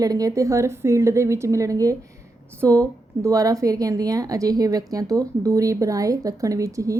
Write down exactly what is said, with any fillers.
ਮਿਲਣਗੇ ਤੇ ਹਰ ਫੀਲਡ ਦੇ ਵਿੱਚ ਮਿਲਣਗੇ। ਸੋ ਦੁਬਾਰਾ ਫਿਰ ਕਹਿੰਦੀਆਂ ਅਜਿਹੇ ਵਿਅਕਤੀਆਂ ਤੋਂ ਦੂਰੀ ਬਣਾਏ ਰੱਖਣ ਵਿੱਚ ਹੀ